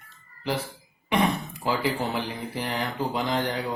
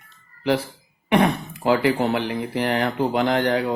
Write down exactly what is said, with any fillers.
plus cot A common लेंगे तो यहाँ तो वन आ जाएगा